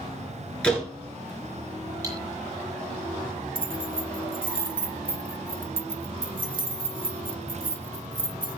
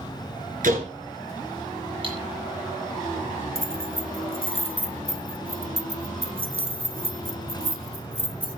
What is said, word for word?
(no speech)